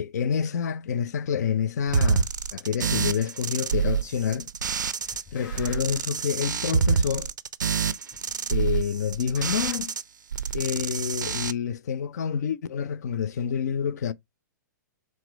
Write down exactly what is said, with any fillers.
En esa, en esa, en esa materia que yo había escogido, que era opcional, recuerdo mucho que el profesor eh, nos dijo, no, eh, les tengo acá un libro, una recomendación de un libro que